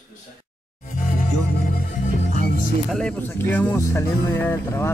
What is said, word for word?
Dale, pues aquí vamos saliendo ya del trabajo.